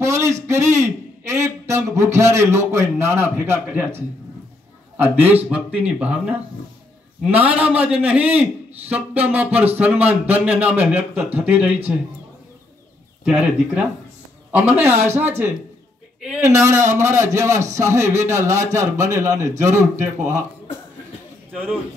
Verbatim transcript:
Police કરી એક tongue ભૂખ્યારે લોકોએ નાણા ભેગા કર્યા છે. આ દેશભક્તિની ભાવના નાણામાં જ નહીં શબ્દમાં પણ સન્માન ધન્ય નામે વ્યક્ત થતી રહી છે. ત્યારે દીકરા અમને આશા છે એ નાણા અમારા જેવા સાહેબ એના લાચાર બનેલાને જરૂર ટેકો આપ. જરૂર.